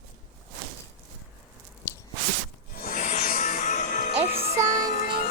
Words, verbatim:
Efsane